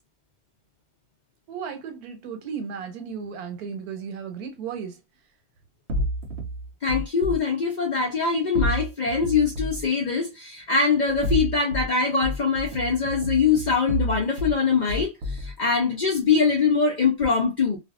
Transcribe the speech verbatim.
Oh, I could r- totally imagine you anchoring because you have a great voice. Thank you, thank you for that. Yeah, even my friends used to say this, and uh, the feedback that I got from my friends was, "You sound wonderful on a mic, and just be a little more impromptu."